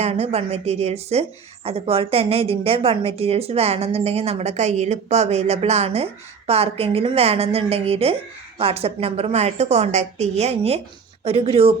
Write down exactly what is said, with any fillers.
ആണ് bun materials. അതുപോലെ തന്നെ ഇതിൻ്റെ ബൺ മെറ്റീരിയൽസ് വേണമെന്നുണ്ടെങ്കിൽ നമ്മുടെ കയ്യിൽ ഇപ്പോൾ അവൈലബിൾ ആണ്. അപ്പോൾ ആർക്കെങ്കിലും വേണമെന്നുണ്ടെങ്കിൽ വാട്സപ്പ് നമ്പറുമായിട്ട് കോൺടാക്റ്റ് ചെയ്യുക. ഇനി ഒരു ഗ്രൂപ്പ്